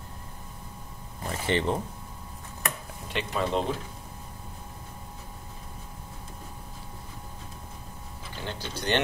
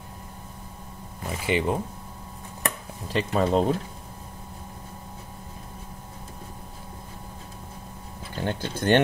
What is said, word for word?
my cable and take my load, connect it to the end